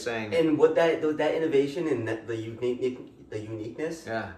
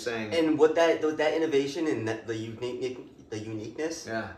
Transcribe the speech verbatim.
saying. And what that that innovation and that, the unique the uniqueness. Yeah.